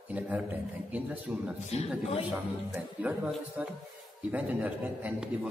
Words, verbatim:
in an airplane. And interesting enough, seems that you were traveling to Japan. You heard about this story? He went in the airplane and he was